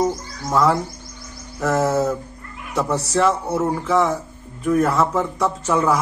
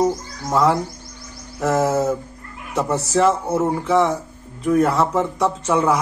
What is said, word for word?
महान तपस्या और उनका जो यहाँ पर तप चल रहा